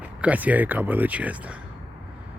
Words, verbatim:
Акація яка величезна.